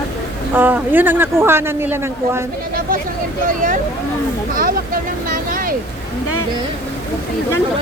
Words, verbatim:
Oh, yun ang nakuhanan nila ng kuhan. Pinalabas ang employer, hawak daw ng nanay. Hindi.